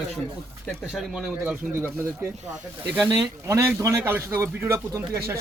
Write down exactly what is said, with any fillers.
প্রত্যেকটা শাড়ি মনের মতো কালেকশন দেবে আপনাদেরকে। এখানে অনেক ধরনের কালেকশন থাকবে, ভিডিওটা প্রথম থেকে শেষ